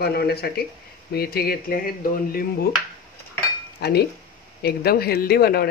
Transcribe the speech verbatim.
बनवण्यासाठी मी इथे घेतले आहेत दोन लिंबू आणि एकदम हेल्दी बनवण्या